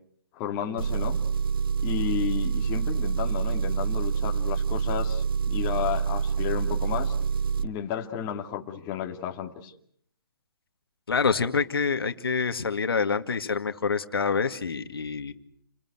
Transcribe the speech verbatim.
formándose, ¿no? Y, y siempre intentando, ¿no? Intentando luchar las cosas, ir a, a acelerar un poco más, intentar estar en una mejor posición en la que estabas antes. Claro, siempre hay que, hay que salir adelante y ser mejores cada vez y, y